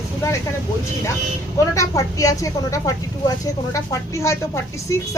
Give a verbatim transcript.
সুন্দর এখানে বলছি না, কোনোটা ফর্টি আছে, কোনোটা ফর্টি টু আছে, কোনোটা ফর্টি হয়তো ফর্টি সিক্স